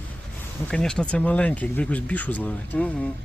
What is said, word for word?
Ну, звісно, це маленький, якби якусь більшу зловити. Угу.